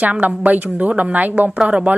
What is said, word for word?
chăm đầm bay chùm đũa đầm này bom pro rồi